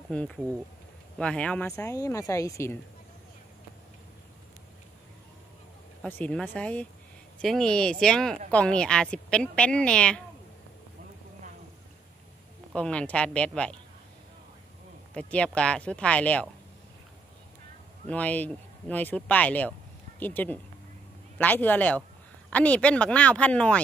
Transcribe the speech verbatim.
คุงผูว่าให้เอามาใส่มาใส่สินเอาสินมาใส่เสียงนี่เสียงกล่องนี่อาจสิเป็นเป็นแน่กล่องนั้นชาร์จแบตไว้กระเจี๊ยบกะสุดท้ายแล้วหน่วยหน่วยสุดป้ายแล้วกินจนหลายเทื่อแล้วอันนี้เป็นบักนาวพันหน่อย